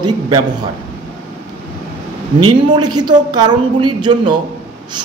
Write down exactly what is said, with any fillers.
অধিক ব্যবহার। নিম্নলিখিত কারণগুলির জন্য